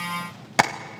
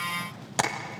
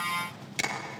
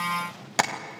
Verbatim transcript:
(no speech)